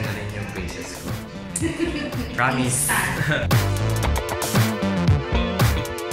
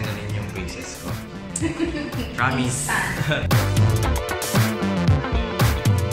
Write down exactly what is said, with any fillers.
na rin yung braces ko. Promise.